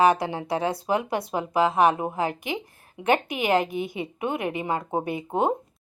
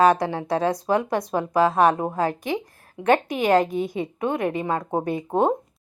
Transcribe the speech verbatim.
ಆದ ನಂತರ ಸ್ವಲ್ಪ ಸ್ವಲ್ಪ ಹಾಲು ಹಾಕಿ ಗಟ್ಟಿಯಾಗಿ ಹಿಟ್ಟು ರೆಡಿ ಮಾಡ್ಕೋಬೇಕು.